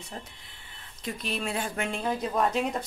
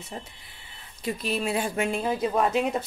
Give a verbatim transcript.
साथ, क्योंकि मेरे हस्बैंड नहीं है, जब वो आ जाएंगे तब